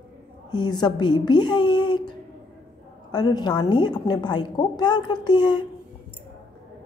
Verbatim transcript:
He is a baby है ये एक। और रानी अपने भाई को प्यार करती है।